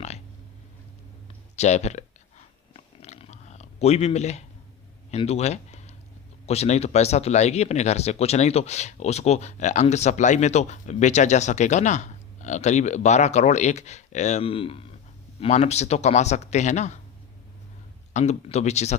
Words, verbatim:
है, चाहे फिर कोई भी मिले, हिंदू है, कुछ नहीं तो पैसा तो लाएगी अपने घर से, कुछ नहीं तो उसको अंग सप्लाई में तो बेचा जा सकेगा ना। करीब बारह करोड़ एक मानव से तो कमा सकते हैं ना, अंग तो बेच सकते